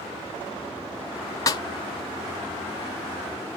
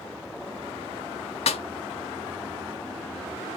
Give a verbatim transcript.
(no speech)